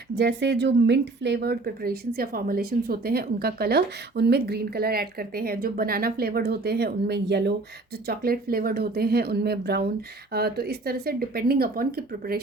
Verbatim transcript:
जैसे जो mint flavoured preparations या फॉर्मुलेशंस होते हैं उनका कलर, उनमें ग्रीन कलर ऐड करते हैं। जो बनाना फ्लेवर्ड होते हैं उनमें येलो, जो चॉकलेट फ्लेवर्ड होते हैं उनमें ब्राउन। तो इस तरह से डिपेंडिंग अपॉन कि प्रिपरेशन